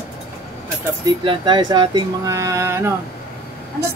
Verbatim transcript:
At update lang tayo sa ating mga ano, ano